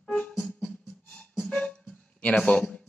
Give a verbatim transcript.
Iyan na po.